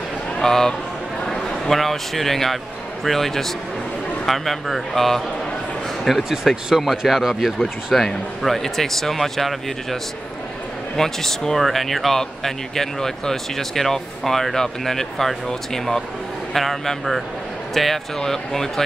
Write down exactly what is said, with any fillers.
Uh, when I was shooting, I really just, I remember... Uh, and it just takes so much out of you is what you're saying. Right, it takes so much out of you to just, once you score and you're up and you're getting really close, you just get all fired up and then it fires your whole team up. And I remember, day after when we played